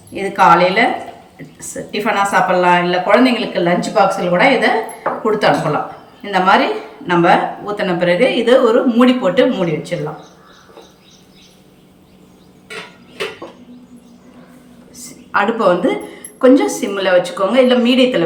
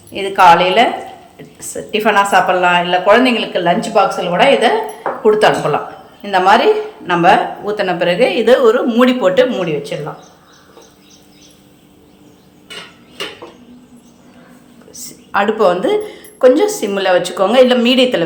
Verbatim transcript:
இது காலையில் டிஃபனாக சாப்பிட்லாம், இல்லை குழந்தைங்களுக்கு லஞ்ச் பாக்ஸில் கூட இதை கொடுத்து அனுப்பலாம். இந்த மாதிரி நம்ம ஊற்றின பிறகு இதை ஒரு மூடி போட்டு மூடி வச்சிடலாம். அடுப்பை வந்து கொஞ்சம் சிம்மில் வச்சுக்கோங்க, இல்லை மீடியத்தில்